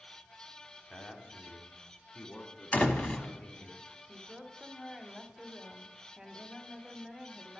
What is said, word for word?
Actually, he worked with Stephen King. He broke from her and left the room, and in another minute had